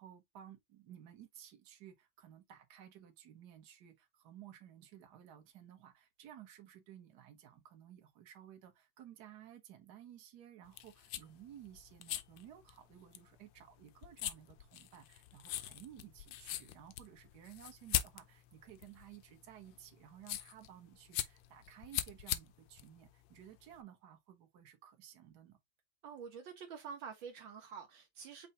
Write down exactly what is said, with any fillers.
后帮你们一起去可能打开这个局面，去和陌生人去聊一聊天的话，这样是不是对你来讲可能也会稍微的更加简单一些，然后容易一些呢？有没有考虑过就是哎找一个这样的一个同伴，然后陪你一起去，然后或者是别人邀请你的话，你可以跟他一直在一起，然后让他帮你去打开一些这样的一个局面，你觉得这样的话会不会是可行的呢？哦，我觉得这个方法非常好。其实